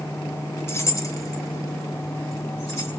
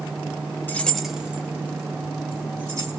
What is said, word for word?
(no speech)